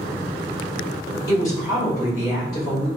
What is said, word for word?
It was probably the act of a